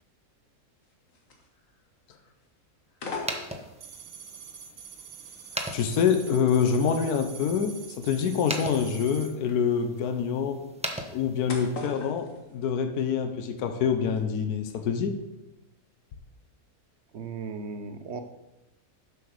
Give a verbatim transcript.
Tu sais, euh, je m'ennuie un peu. Ça te dit qu'on joue à un jeu et le gagnant ou bien le perdant devrait payer un petit café ou bien un dîner. Ça te dit? Hmm, on-